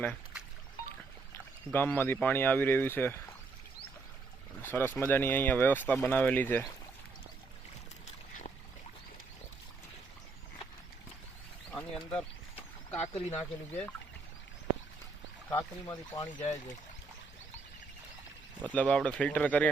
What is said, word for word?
ગામમાંથી પાણી આવી રહ્યું છે. સરસ મજાની અહીંયા વ્યવસ્થા બનાવેલી છે. આની અંદર કાકરી નાખેલી છે. કાકરીમાંથી પાણી જાય છે, મતલબ આપણે ફિલ્ટર કરી